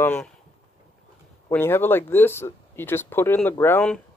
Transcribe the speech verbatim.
Um, when you have it like this, you just put it in the ground